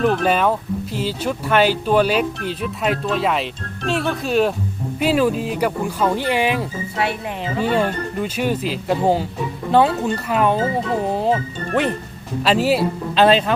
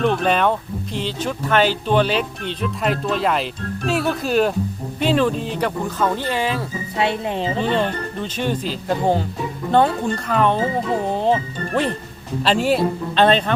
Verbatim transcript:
สรุปแล้วผีชุดไทยตัวเล็กผีชุดไทยตัวใหญ่นี่ก็คือพี่หนูดีกับขุนเขานี่เองใช่แล้วนี่ไงดูชื่อสิกระทงน้องขุนเขาโอ้โหอุ้ยอันนี้อะไรครับ